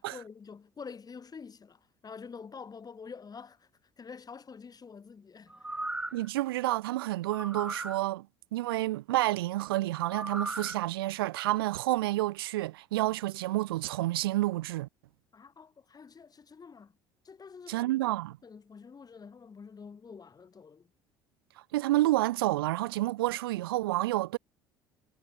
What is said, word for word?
过了一就过了一天又睡起了，然后就那种抱抱抱抱，我就呃，感觉小丑竟是我自己。你知不知道，他们很多人都说，因为麦琳和李行亮他们夫妻俩这件事儿，他们后面又去要求节目组重新录制，啊哦，还有这是真的吗？这但是他们真的，可能重新录制的，他们不是都录完了走了吗？对他们录完走了，然后节目播出以后，网友对